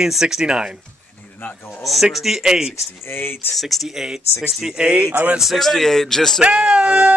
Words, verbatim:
sixty-nine. I need to not go over. sixty-eight. sixty-eight. sixty-eight. sixty-eight. I went sixty-eight just so... No!